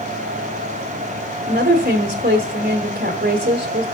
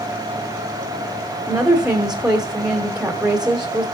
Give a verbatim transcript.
Another famous place for handicap races was